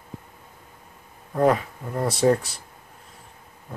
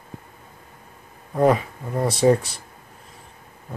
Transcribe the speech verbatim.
Ah, another six.